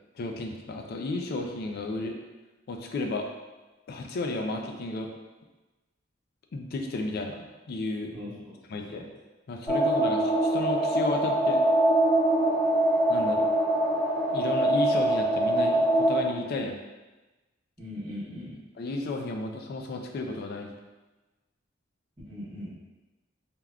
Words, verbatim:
条件とか、あといい商品が売れを作ればはち割はマーケティングができてるみたいな言う人もいて、まあ、それこそなんか人の口を渡ってなんだろう、いろんないい商品だってみんなお互いに言いたいよね。うんうんうん。いい商品をもっとそもそも作ることが大事。うんうん。